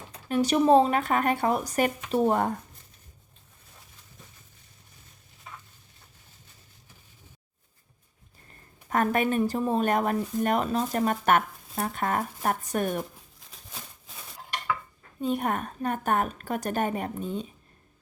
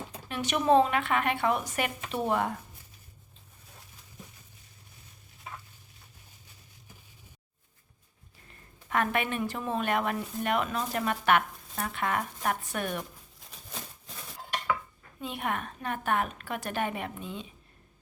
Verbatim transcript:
หนึ่งชั่วโมงนะคะให้เขาเซตตัวผ่านไปหนึ่งชั่วโมงแล้ววันแล้วน้องจะมาตัดนะคะตัดเสิร์ฟนี่ค่ะหน้าตาก็จะได้แบบนี้